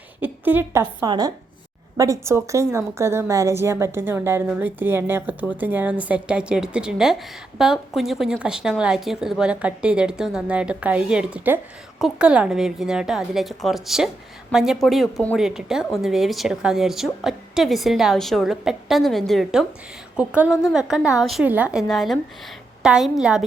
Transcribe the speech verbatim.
ഇത്തിരി ടഫാണ്, but it's okay, നമുക്കത് manage ചെയ്യാൻ പറ്റുന്നേ ഉണ്ടായിരുന്നുള്ളൂ. ഇത്തിരി എണ്ണയൊക്കെ തൂത്ത് ഞാനൊന്ന് സെറ്റാക്കി എടുത്തിട്ടുണ്ട്. അപ്പോൾ കുഞ്ഞു കുഞ്ഞു കഷ്ണങ്ങളാക്കി ഇതുപോലെ കട്ട് ചെയ്തെടുത്ത് നന്നായിട്ട് കഴുകിയെടുത്തിട്ട് കുക്കറിലാണ് വേവിക്കുന്നത് കേട്ടോ. അതിലേക്ക് കുറച്ച് മഞ്ഞൾപ്പൊടിയും ഉപ്പും കൂടി ഇട്ടിട്ട് ഒന്ന് വേവിച്ചെടുക്കാമെന്ന് വിചാരിച്ചു. ഒറ്റ വിസിലിൻ്റെ ആവശ്യമുള്ളൂ, പെട്ടെന്ന് വെന്ത് കിട്ടും. കുക്കറിലൊന്നും വെക്കേണ്ട ആവശ്യമില്ല, എന്നാലും ടൈം ലാഭി